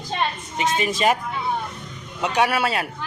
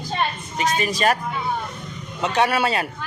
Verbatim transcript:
sixteen shot? Magkano naman yan?